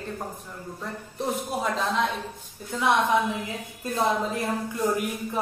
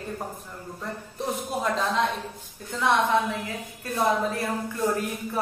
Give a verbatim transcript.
के functional group है, तो उसको हटाना इतना आसान नहीं है कि नॉर्मली हम क्लोरीन का